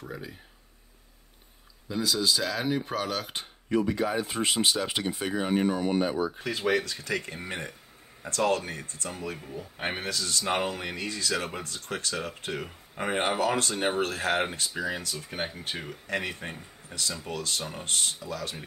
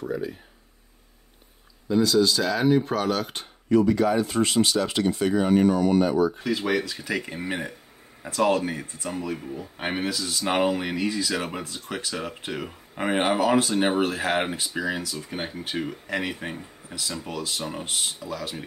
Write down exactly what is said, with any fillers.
ready. Then it says to add a new product, you'll be guided through some steps to configure on your normal network. Please wait, this could take a minute. That's all it needs. It's unbelievable. I mean, this is not only an easy setup, but it's a quick setup too. I mean, I've honestly never really had an experience of connecting to anything as simple as Sonos allows me to